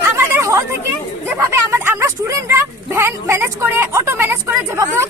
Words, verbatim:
আমাদের হল থেকে যেভাবে আমরা স্টুডেন্টরা ভ্যান ম্যানেজ করে অটো ম্যানেজ করে যেভাবে